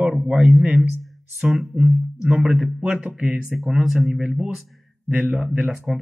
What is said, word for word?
white names son un nombre de puerto que se conoce a nivel bus de, la, de las contraseñas